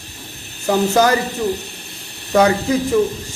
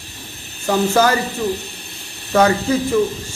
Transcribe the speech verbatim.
സംസാരിച്ചു, തർക്കിച്ചു,